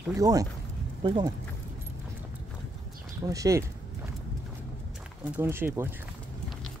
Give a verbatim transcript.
Where are you going? Where are you going? Go in the shade. Go in the shade, boy.